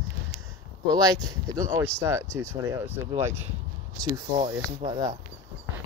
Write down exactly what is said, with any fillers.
But like, it doesn't always start at two twenty hours. It'll be like two forty or something like that.